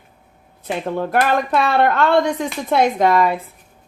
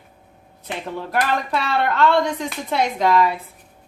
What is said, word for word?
Take a little garlic powder. All of this is to taste, guys.